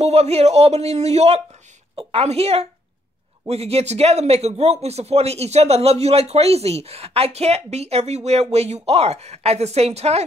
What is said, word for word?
move up here to Albany, New York, I'm here. We could get together, make a group. We're supporting each other. I love you like crazy. I can't be everywhere where you are. At the same time,